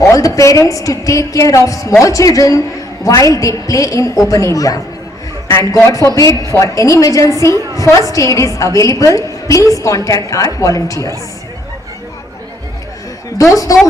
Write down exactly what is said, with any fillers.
all the parents to take care of small children while they play in open area. And God forbid, for any emergency, first aid is available. Please contact our volunteers. दोस्तों,